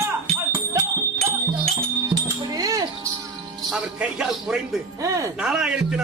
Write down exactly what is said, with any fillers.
அவர் கைகால் குறைந்து நாலாயிரத்தி